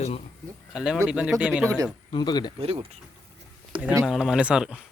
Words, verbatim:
കല്ലേമ ഇപ്പം കിട്ടിയ മീനാണ്. ഇപ്പം കിട്ടിയ വെരി ഗുഡ്. ഇതാണ് നമ്മുടെ മനസാറ്.